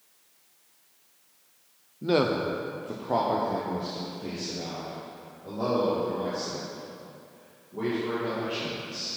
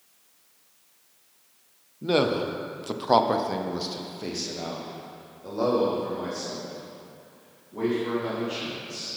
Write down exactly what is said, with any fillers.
No, the proper thing was to face it out, alone for myself. Wait for another chance.